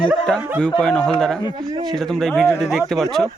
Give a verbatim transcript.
মুখটা view point হলদারা, সেটা তোমরা এই ভিডিওতে দেখতে পাচ্ছ।